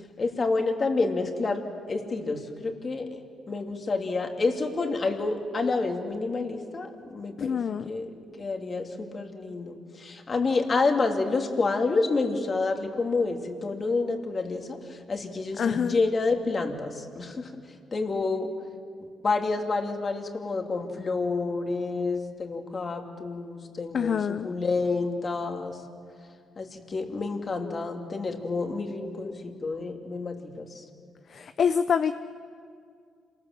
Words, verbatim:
Está bueno también mezclar estilos. Creo que me gustaría eso con algo a la vez minimalista. Me parece Mm, que quedaría súper lindo. A mí, además de los cuadros, me gusta darle como ese tono de naturaleza. Así que yo estoy ajá. llena de plantas. Tengo varias, varias, varias como con flores. Tengo cactus, tengo Ajá. suculentas. Así que me encanta tener como mi rinconcito de, de matitas. Eso también